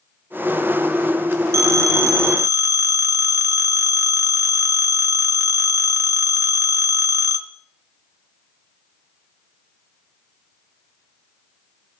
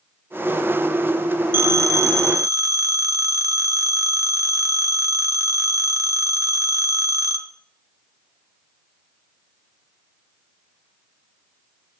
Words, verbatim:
(no speech)